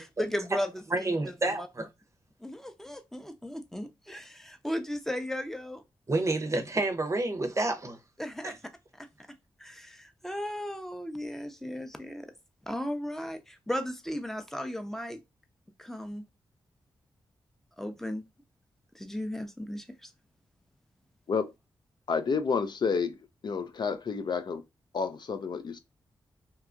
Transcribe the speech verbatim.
Look at brother Stevens. That work. What'd you say, Yo-Yo? We needed a tambourine with that one. Oh, yes, yes, yes. All right. Brother Stephen, I saw your mic come open. Did you have something to share? Well, I did want to say, you know, to kind of piggyback off of something that you